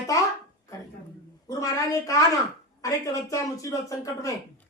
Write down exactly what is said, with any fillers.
गुरु महाराज ने कहा ना, अरे कि बच्चा मुसीबत संकट में